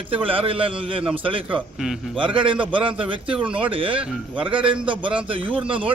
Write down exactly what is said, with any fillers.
ವ್ಯಕ್ತಿಗಳು ಯಾರು ಇಲ್ಲ ಇಲ್ಲಿ ನಮ್ಮ ಸ್ಥಳೀಕರು. ಹೊರಗಡೆಯಿಂದ ಬರೋಂಥ ವ್ಯಕ್ತಿಗಳು ನೋಡಿ, ಹೊರಗಡೆಯಿಂದ ಬರೋಂಥ ಇವ್ರನ್ನ ನೋಡಿ